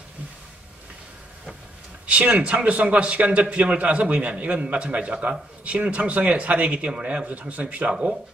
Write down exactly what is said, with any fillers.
신은 창조성과 시간적 규정을 떠나서 무의미합니다. 이건 마찬가지죠. 아까 신은 창조성의 사례이기 때문에 무슨 창조성이 필요하고